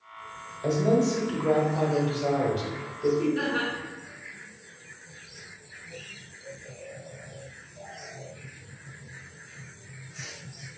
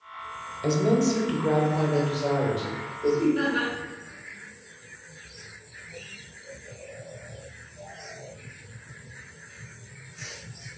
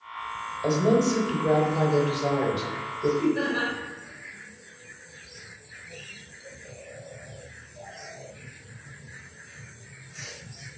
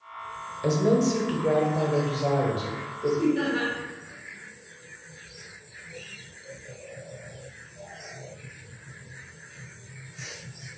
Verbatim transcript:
as men seek to gratify their desires. The